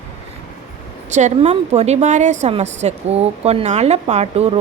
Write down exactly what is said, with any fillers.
చర్మం పొడిబారే సమస్యకు కొన్నాళ్ల పాటు